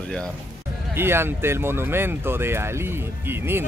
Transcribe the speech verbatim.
Ya. Y ante el monumento de Ali y Nino,